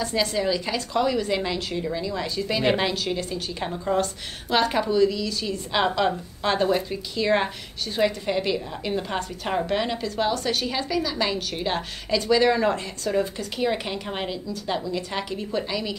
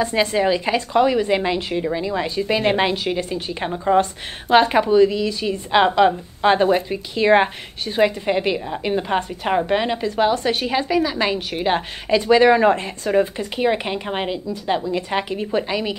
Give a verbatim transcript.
That's necessarily the case. Chloe was their main shooter anyway. She's been yeah. their main shooter since she came across. Last couple of years, she's uh, I've either worked with Kira. She's worked a fair bit uh, in the past with Tara Burnup as well. So she has been that main shooter. It's whether or not sort of, because Kira can come out into that wing attack. If you put Amy